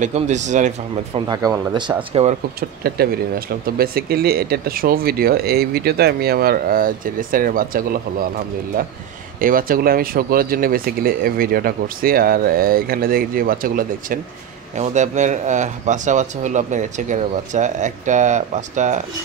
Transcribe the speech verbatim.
আসসালামু আলাইকুম, this is Arif Ahmed from Dhaka Bangladesh. আজকে আবার খুব ছোট্ট একটা ভিডিও নিয়ে আসলাম। তো বেসিক্যালি এটা একটা শো ভিডিও। এই ভিডিওতে আমি আমার যে রেসারের বাচ্চাগুলো হলো আলহামদুলিল্লাহ, এই বাচ্চাগুলো আমি শো করার জন্য বেসিক্যালি এই ভিডিওটা করছি। আর এখানে যে বাচ্চাগুলো দেখছেন এর মধ্যে আপনার পাঁচটা বাচ্চা হলো আপনার রেড চেকারের বাচ্চা, একটা পাঁচটা